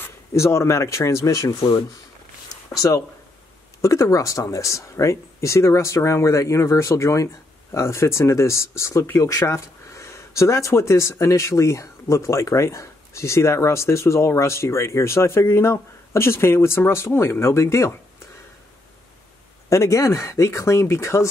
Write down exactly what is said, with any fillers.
is automatic transmission fluid. So look at the rust on this, right? You see the rust around where that universal joint uh, fits into this slip yoke shaft? So that's what this initially looked like, right? So you see that rust? This was all rusty right here. So I figured, you know, I'll just paint it with some Rust-Oleum. No big deal. And again, they claim because